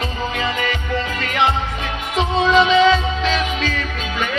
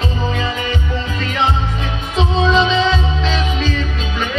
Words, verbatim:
Voy a de confianza, solamente es mi reflejo.